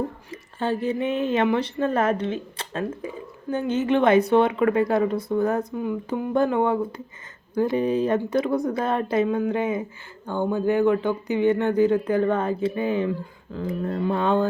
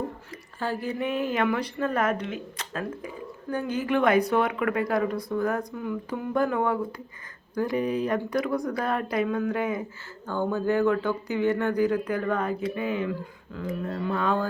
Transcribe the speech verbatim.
ಹಾಗೆಯೇ ಎಮೋಷ್ನಲ್ ಆದ್ವಿ. ಅಂದರೆ ನಂಗೆ ಈಗಲೂ ವಾಯ್ಸ್ ಓವರ್ ಕೊಡಬೇಕಾದ್ರೂ ಸುಧಾ ತುಂಬ ನೋವಾಗುತ್ತೆ. ಅಂದರೆ ಅಂಥವ್ರಿಗೂ ಸುಧಾ ಆ ಟೈಮ್ ಅಂದರೆ ನಾವು ಮದುವೆಗೆ ಹೊರ್ಟೋಗ್ತೀವಿ ಅನ್ನೋದು ಇರುತ್ತೆ ಅಲ್ವ. ಹಾಗೆಯೇ ಮಾವ